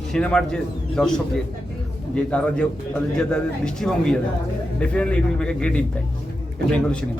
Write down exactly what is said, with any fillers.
সিনেমার যে দর্শকের যে তারা যে তাদের যে তাদের দৃষ্টিভঙ্গি আছে, definitely it will make a great impact in Bengali cinema.